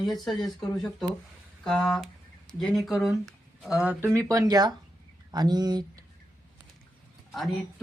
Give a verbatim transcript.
हे suggest करू शकतो का जेणेकरून तुम्ही पण घ्या आणि आणि